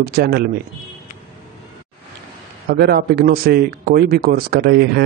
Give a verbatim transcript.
Channel में। अगर आप इग्नो से कोई भी कोर्स कर रहे हैं